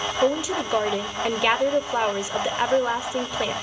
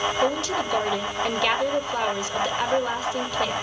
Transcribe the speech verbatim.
Go into the garden and gather the flowers of the everlasting plant